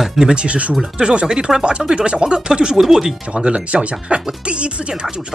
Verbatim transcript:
你们其实输了。这时候小黑弟突然拔枪对准了小黄哥，他就是我的卧底。小黄哥冷笑一下，哼，我第一次见他就知道。